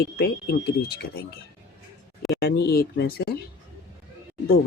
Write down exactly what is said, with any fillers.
एक पे इंक्रीज करेंगे, यानी एक में से दो